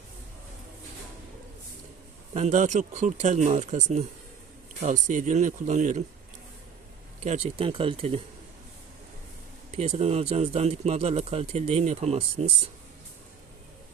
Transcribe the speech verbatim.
Ben daha çok Kurtel markasını tavsiye ediyorum ve kullanıyorum. Gerçekten kaliteli. Piyasadan alacağınız dandik mallarla kaliteli lehim yapamazsınız.